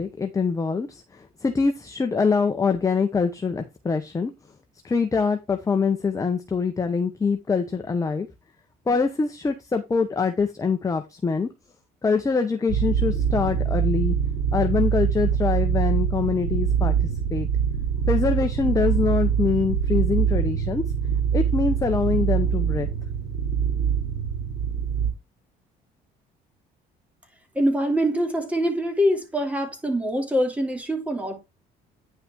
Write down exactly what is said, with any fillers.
it involves. Cities should allow organic cultural expression. Street art, performances, and storytelling keep culture alive. Policies should support artists and craftsmen. Cultural education should start early. Urban culture thrive when communities participate. Preservation does not mean freezing traditions, it means allowing them to breathe. Environmental sustainability is perhaps the most urgent issue for North